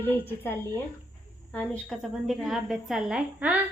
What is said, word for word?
लिहायची चालली आहे. अनुष्काचा पण तिकडे अभ्यास चाललाय. हा